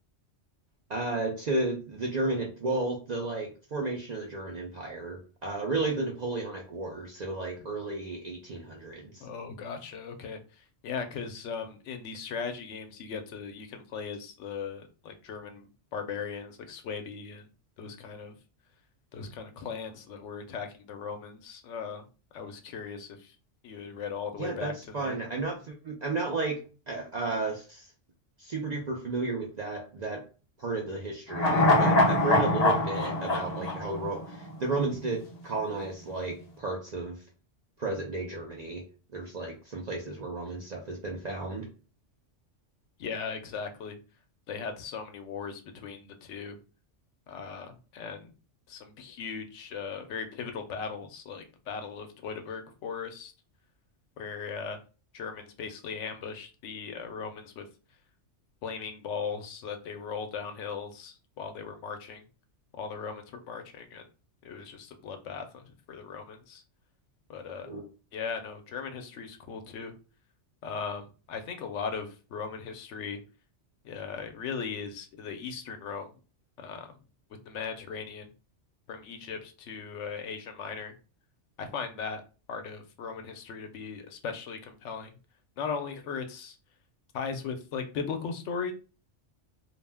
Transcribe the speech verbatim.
Uh, to the German, well, the like formation of the German Empire, uh, really the Napoleonic Wars, so like early eighteen hundreds. Oh, gotcha. Okay. Yeah, because um, in these strategy games, you get to you can play as the like German barbarians, like Suebi and those kind of those kind of clans that were attacking the Romans. Uh, I was curious if you had read all the way Yeah, back that's to fun. there. I'm not, f- I'm not like uh, uh, s- super duper familiar with that that part of the history, but I've read a little bit about like how Ro the Romans did colonize like parts of present day Germany. There's like some places where Roman stuff has been found. Yeah, exactly. They had so many wars between the two, uh, and some huge, uh, very pivotal battles, like the Battle of Teutoburg Forest, where uh, Germans basically ambushed the uh, Romans with flaming balls that they rolled down hills while they were marching, while the Romans were marching, and it was just a bloodbath for the Romans. But uh, yeah, no, German history is cool too. Um, I think a lot of Roman history, yeah, it really is the Eastern Rome, um, with the Mediterranean from Egypt to uh, Asia Minor. I find that part of Roman history to be especially compelling, not only for its ties with like biblical story,